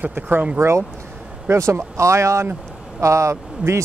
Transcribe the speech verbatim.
with the chrome grille. We have some Ion uh, V